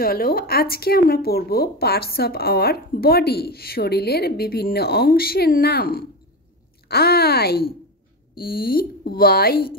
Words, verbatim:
চলো আজকে আমরা পড়ব পার্টস অফ আওয়ার বডি, শরীরের বিভিন্ন অংশের নাম। I E Y